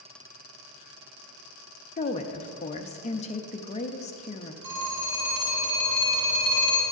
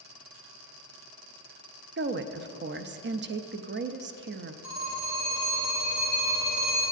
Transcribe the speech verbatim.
Sew it, of course, and take the greatest care of it.